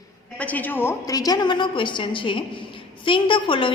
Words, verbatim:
પછી જુઓ ત્રીજા નંબરનો ક્વેશ્ચન છે સિંગ ધ ફોલોઈંગ